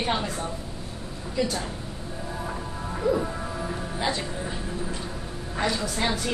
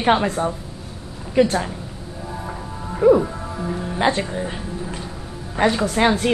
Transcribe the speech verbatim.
I caught myself. Good time. Ooh, magical. Magical sounds here.